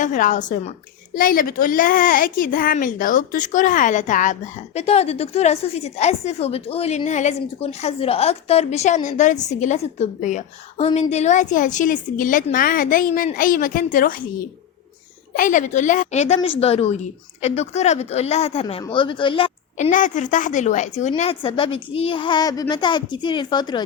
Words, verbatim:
في العاصمة. ليلى بتقول لها اكيد هعمل ده وبتشكرها على تعبها. بتقعد الدكتورة صوفي تتأسف وبتقول انها لازم تكون حذرة اكتر بشأن ادارة السجلات الطبية، ومن دلوقتي هتشيل السجلات معاها دايما اي مكان تروح ليه. ليلى بتقول لها ان ده مش ضروري. الدكتورة بتقول لها تمام، وبتقول لها انها ترتاح دلوقتي وانها تسببت ليها بمتاعب كتير الفترة